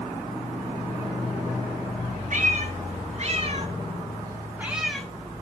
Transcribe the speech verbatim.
(no speech)